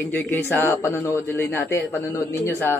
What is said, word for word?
Enjoy kayo sa panonood natin, panonood ninyo sa